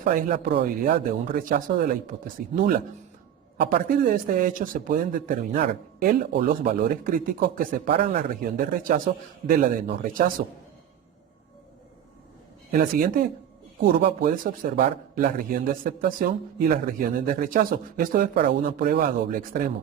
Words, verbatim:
es la probabilidad de un rechazo de la hipótesis nula. A partir de este hecho se pueden determinar el o los valores críticos que separan la región de rechazo de la de no rechazo. En la siguiente curva puedes observar la región de aceptación y las regiones de rechazo. Esto es para una prueba a doble extremo.